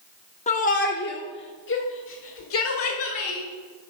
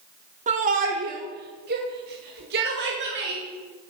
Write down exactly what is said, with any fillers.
Who are you? Get, get away from me!